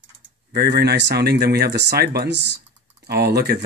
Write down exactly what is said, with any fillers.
Very, very nice sounding. Then we have the side buttons. Oh, look at that.